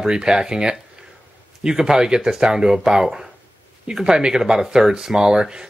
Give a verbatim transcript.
repacking it. You could probably get this down to about, you could probably make it about a third smaller.